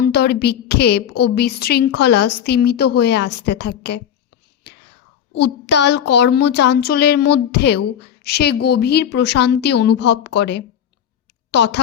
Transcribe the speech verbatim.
অন্তর্বিক্ষেপ ও বিশৃঙ্খলা স্তিমিত হয়ে আসতে থাকে। উত্তাল কর্মচাঞ্চল্যের মধ্যেও সে গভীর প্রশান্তি অনুভব করে। তথা